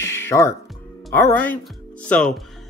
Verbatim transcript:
sharp. All right. So